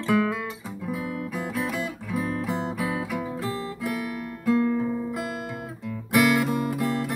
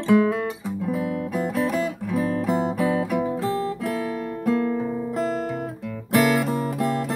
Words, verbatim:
(no speech)